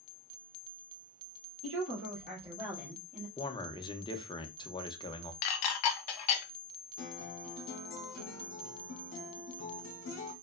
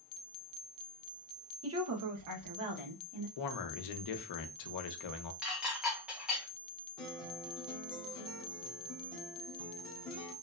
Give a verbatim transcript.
He drove over with Arthur Weldon in the former is indifferent to what is going on.